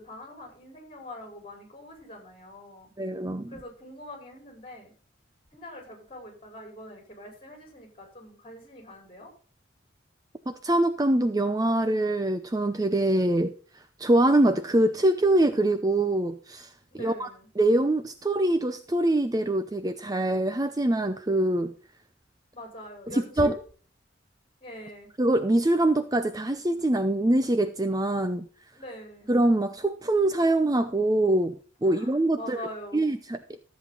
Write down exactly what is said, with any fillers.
다 항상 인생 영화라고 많이 꼽으시잖아요. 네, 그럼. 그래서 궁금하긴 했는데 생각을 잘 못하고 있다가 이번에 이렇게 말씀해 주시니까 좀 관심이 가는데요. 박찬욱 감독 영화를 저는 되게 좋아하는 것 같아요. 그 특유의 그리고 영화 네. 내용 스토리도 스토리대로 되게 잘 하지만 그 맞아요. 연출? 직접 예. 그걸 미술 감독까지 다 하시진 않으시겠지만 네. 그런 막 소품 사용하고 뭐 이런 것들을 맞아요. 되게 잘